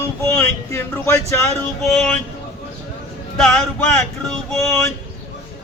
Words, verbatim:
रुपये तीन रुपये चार रुपये दहा रुपये अकरा रुपये